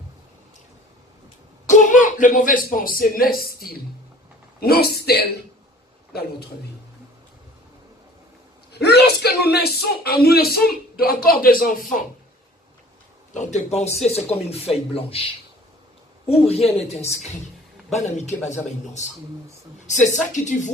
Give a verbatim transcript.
Comment les mauvaises pensées naissent-ils? Naissent-elles dans notre vie? Lorsque nous naissons, nous naissons encore des enfants. Dans tes pensées, c'est comme une feuille blanche, où rien n'est inscrit. C'est ça que tu vois.